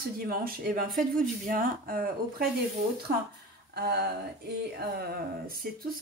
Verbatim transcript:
Ce dimanche, et eh ben faites-vous du bien euh, auprès des vôtres euh, et euh, c'est tout ce